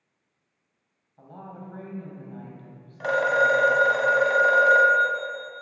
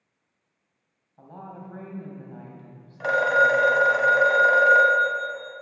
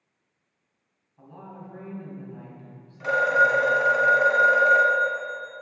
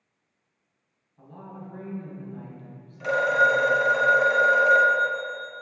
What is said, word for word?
A lot of rain in the night, said Tom.